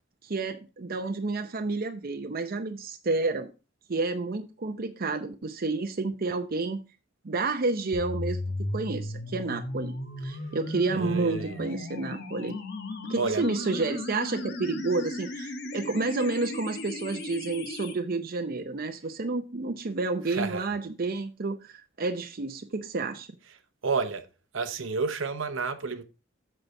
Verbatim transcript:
que é da onde minha família veio, mas já me disseram que é muito complicado você ir sem ter alguém da região mesmo que conheça, que é Nápoles. Eu queria muito conhecer Nápoles. O que, que você me sugere? Você acha que é perigoso? Assim, é mais ou menos como as pessoas dizem sobre o Rio de Janeiro, né? Se você não, não tiver alguém lá de dentro, é difícil. O que, que você acha? Olha, assim, eu chamo a Nápoles